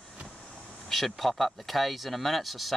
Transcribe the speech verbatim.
Should pop up the K's in a minute, so